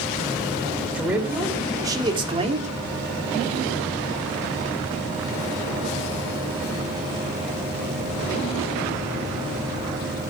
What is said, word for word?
Caribbean? She exclaimed.